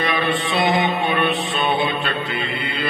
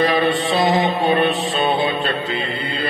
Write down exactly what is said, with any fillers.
ਅਰਸੋਂ ਪੁਰਸੋਂ ਚੱਕੀ